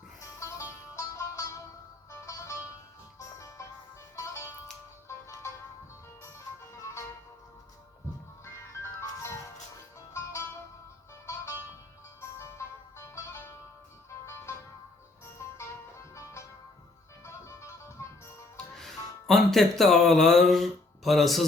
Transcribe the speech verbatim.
Antep'te ağalar parasız